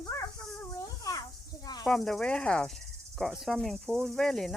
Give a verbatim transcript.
From the warehouse today. From the warehouse. Got swimming pool, very nice.